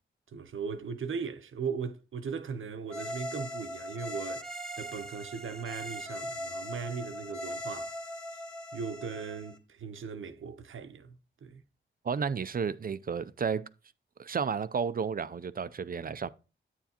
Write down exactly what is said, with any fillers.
怎么说？我我觉得也是，我我我觉得可能我的这边更不一样，因为我的本科是在迈阿密上的，然后迈阿密的那个文化又跟平时的美国不太一样。对，哦，那你是那个在上完了高中，然后就到这边来上